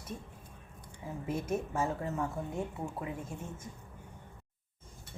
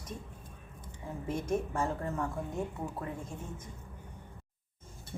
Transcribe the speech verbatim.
বেটে ভালো করে মাখন দিয়ে পুর করে রেখে দিয়েছি।